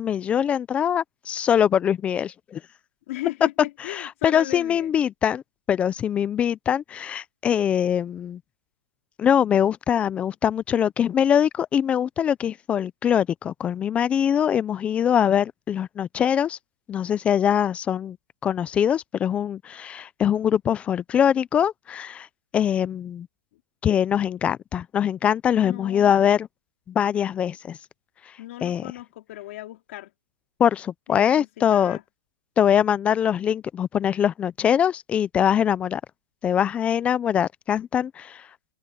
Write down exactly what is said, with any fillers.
Me yo la entrada solo por Luis Miguel. Solo Pero si Luis me Miguel. invitan, pero si me invitan, em, no, me gusta, me gusta mucho lo que es melódico y me gusta lo que es folclórico. Con mi marido hemos ido a ver Los Nocheros, no sé si allá son conocidos, pero es un, es un grupo folclórico em, que nos encanta, nos encanta, los hemos ido a No, ver varias veces. no los Eh, conozco, pero voy a buscar por esa supuesto, música. te voy a mandar los links, vos pones Los Nocheros y te vas a enamorar, te vas a enamorar, cantan